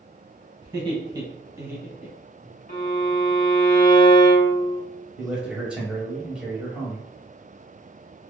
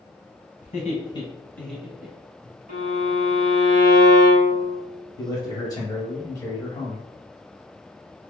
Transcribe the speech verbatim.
He lifted her tenderly and carried her home.